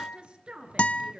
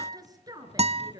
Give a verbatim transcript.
Stop it, Peter.